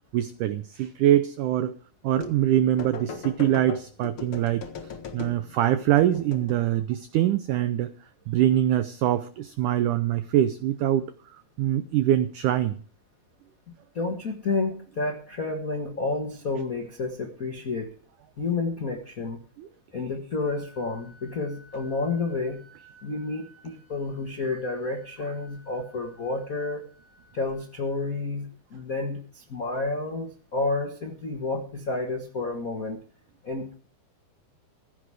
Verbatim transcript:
whispering secrets, or or remember the city lights sparkling like uh, fireflies in the distance and bringing a soft smile on my face without mm, even trying. Don't you think that traveling also makes us appreciate human connection in the purest form? Because along the way, we meet people who share directions, offer water, tell stories, lend smiles, or simply walk beside us for a moment. And